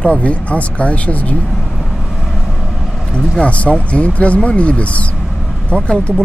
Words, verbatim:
para ver as caixas de ligação entre as manilhas. Então aquela tubo